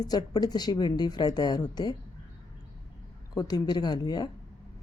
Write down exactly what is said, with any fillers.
चटपटीत अशी भेंडी फ्राय तयार होते. कोथिंबीर घालूया.